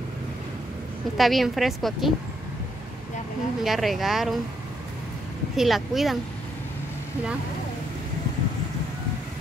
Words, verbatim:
Está bien fresco aquí. Ya regaron. Ya regaron. Si la cuidan. Mira.